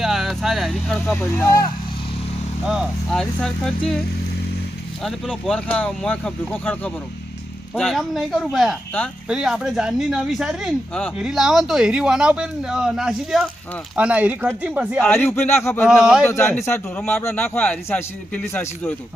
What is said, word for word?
સારા હરી કડકા ભરી આવો હા હારી સાર ખર્ચી અને પેલો ભોરખા મોરખા ભેગો ખડકો ભરો પણ એમ નહીં કરું ભાઈ પેલી આપણે જાનની નવી સારી ને હેરી લાવન તો હેરી વાના ઉપર નાસી દે અને હેરી ખર્ચી પછી હારી ઉપર નાખો એટલે જાનની સાર ઢોરો માં આપણે નાખવા હારી સાસી પેલી સાસી જોઈ તો